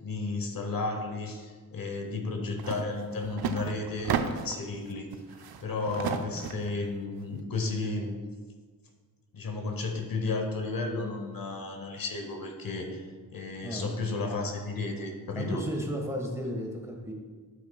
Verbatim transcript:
di installarli, eh, di progettare all'interno di una rete, inserirli. Però queste, questi diciamo, concetti più di alto livello non, non li seguo perché eh, eh. sto più sulla fase di rete, capito? Ah, tu sei sulla fase di rete, ho capito.